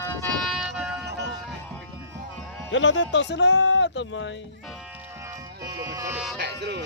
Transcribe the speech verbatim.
Yo lo de todo se lo tomai.